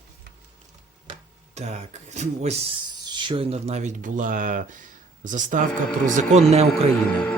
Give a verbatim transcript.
Так, ось щойно навіть була заставка про закон не України.